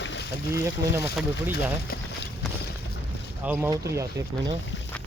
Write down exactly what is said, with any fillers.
હજી એક મહિનામાં ખબર પડી જાય. આવમાં ઉતરી આવશે એક મહિનો.